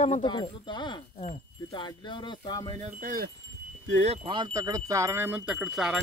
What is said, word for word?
तिथं आटल्यावर सहा महिन्यात काय ते खोंड तकडे चारा नाही म्हणून तकडे चारा